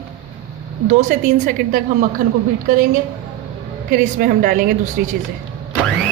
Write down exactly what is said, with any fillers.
दो से तीन सेकंड तक हम मक्खन को बीट करेंगे, फिर इसमें हम डालेंगे दूसरी चीज़ें।